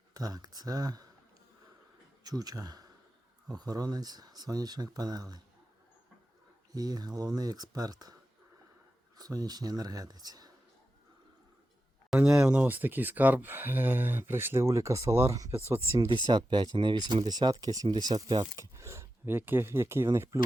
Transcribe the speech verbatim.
Так, це Чуча, охоронець сонячних панелей і головний експерт в сонячній енергетиці. Охороняє вона ось такий скарб. Прийшли Уліка Solar п'ятсот сімдесят п'ять, не вісімдесятки, а сімдесят п'ятки. Який в них плюс?